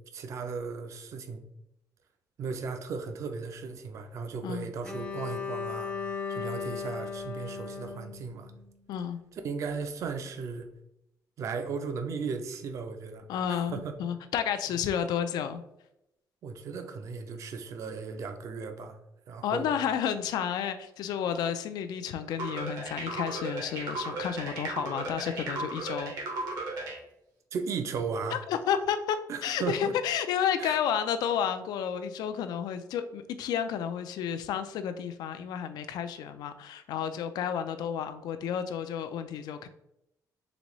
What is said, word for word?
其他的事情，没有其他特很特别的事情嘛，然后就会到处逛一逛啊，去了解一下身边熟悉的环境嘛。嗯，这应该算是来欧洲的蜜月期吧，我觉得。嗯嗯，大概持续了多久？我觉得可能也就持续了两个月吧。然哦，那后，还很长哎。其实我的心理历程跟你也很像，一开始也是什么看什么都好嘛，当时可能就一周。就一周啊。因为该玩的都玩过了，我一周可能会就一天可能会去三四个地方，因为还没开学嘛，然后就该玩的都玩过，第二周就问题就开